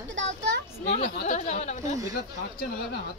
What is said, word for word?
দাও তো এটা হাতে থাকছে না লাগে হাত